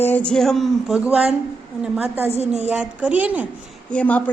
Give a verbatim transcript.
જેમ ભગવાન અને માતાજીને યાદ કરીએ ને એમ આપણે